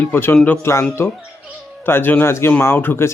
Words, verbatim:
প্রচণ্ড ক্লান্ত, তার জন্য আজকে মাও ঢুকেছে।